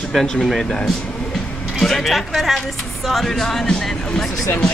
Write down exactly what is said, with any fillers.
Benjamin made that. What I talk about how this is soldered on and then electrical.